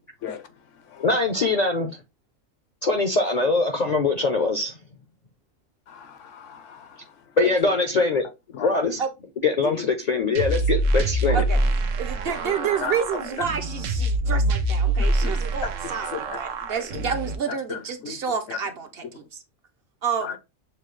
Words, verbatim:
nineteen and twenty something. I, I can't remember which one it was. But yeah, go on, explain it. Right, this oh. getting long to explain, but yeah, let's get let's explain okay. it. There, there, there's reasons why she's, she's dressed like that, okay? She doesn't go outside like that. That's, that was literally just to show off the eyeball tattoos. Um,